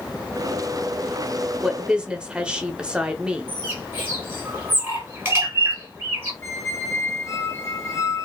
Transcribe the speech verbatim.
What business has she beside me?